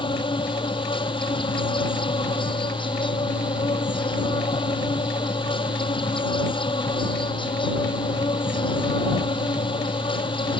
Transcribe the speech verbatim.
(no speech)